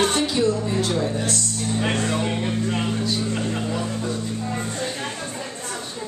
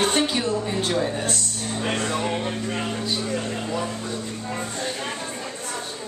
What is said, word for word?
I think you'll enjoy this.